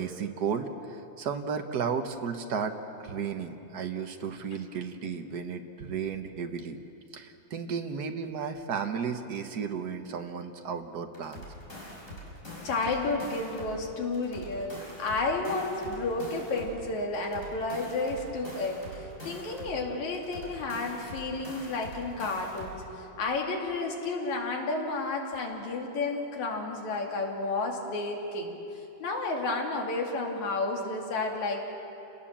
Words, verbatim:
icy cold. Somewhere clouds would start raining. I used to feel guilty when it rained heavily, thinking maybe my family's A C ruined someone's outdoor plans. Childhood guilt was too real. I once broke a pencil and apologized to it, thinking everything had feelings like in cartoons. I did rescue random hearts and give them crumbs like I was their king. Now I run away from house lizard like